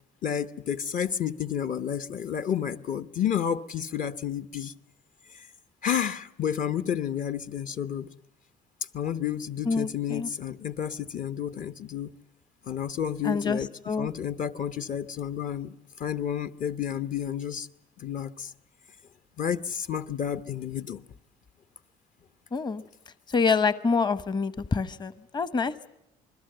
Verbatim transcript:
Like it excites me thinking about lives like like oh my god, do you know how peaceful that thing would be? But if I'm rooted in reality, then suburbs. I want to be able to do twenty Okay. minutes and enter city and do what I need to do. And I also want to be able And to like just if I so want to enter countryside so I go and find one Airbnb and just relax. Right smack dab in the middle. mm. So you're like more of a middle person. That's nice.